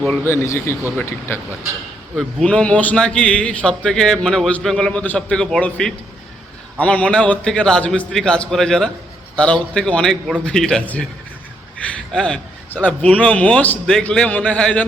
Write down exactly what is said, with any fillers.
বলবে নিজে কি করবে ঠিকঠাক পাচ্ছে। ওই বুনো মোষ নাকি সব থেকে মানে ওয়েস্ট বেঙ্গলের মধ্যে সব থেকে বড়ো ফিট। আমার মনে হয় ওর থেকে রাজমিস্ত্রি কাজ করে যারা, তারা ওর থেকে অনেক বড় ফিট আছে। হ্যাঁ, সালা বুনো মোষ দেখলে মনে হয় যেন